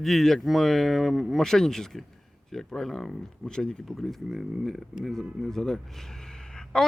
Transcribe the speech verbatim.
Дії як мошенническі, як правильно, мошенники по-українськи не, не, не, не згадаю.